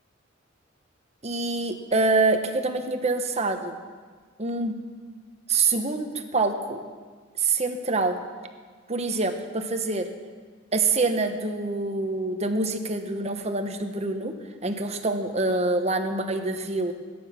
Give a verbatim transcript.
E eh, o que é que eu também tinha pensado? Um segundo palco central, por exemplo, para fazer a cena do, da música do Não Falamos do Bruno, em que eles estão eh, lá no meio da vila